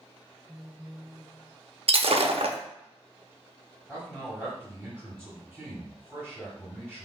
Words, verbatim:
Half an hour after the entrance of the king, fresh acclamation